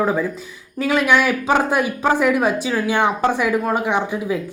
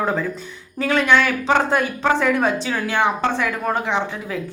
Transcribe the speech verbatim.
ഇവിടെ വരും. നിങ്ങൾ ഞാൻ ഇപ്പുറത്തെ ഇപ്പുറ സൈഡ് വെച്ചിട്ടുണ്ട്, ഞാൻ അപ്പുറ സൈഡും കൂടെ കറക്റ്റായിട്ട് വെക്കും.